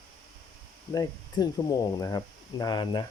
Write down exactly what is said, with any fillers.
ได้ครึ่งชั่วโมงนะครับนานนะ